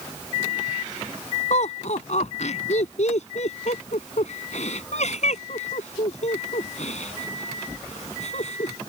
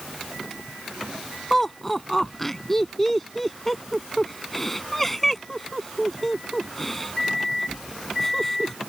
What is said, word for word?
(no speech)